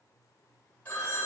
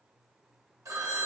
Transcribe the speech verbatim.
(no speech)